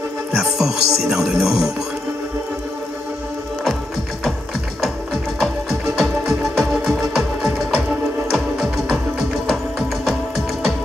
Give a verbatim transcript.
La force est dans le nombre.